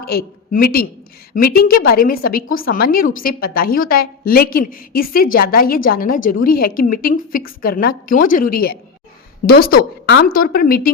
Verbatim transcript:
एक meeting meeting के बारे में सभी को सामान्य रूप से पता ही होता है, लेकिन इससे ज्यादा ये जानना जरूरी है कि मीटिंग फिक्स करना क्यों जरूरी है। दोस्तों, आमतौर पर मीटिंग